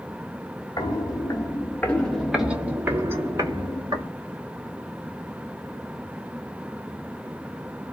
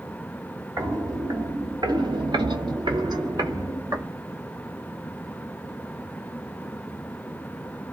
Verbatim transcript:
(no speech)